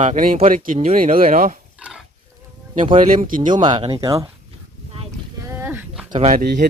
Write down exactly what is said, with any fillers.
หมากอันนี้พอได้กินอยู่นี่เนาะเลยเนาะยังพอได้เล่มกินอยู่หมากอันนี้กันเนาะสบายดีเฮ็ด